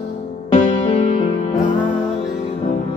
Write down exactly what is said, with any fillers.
(no speech)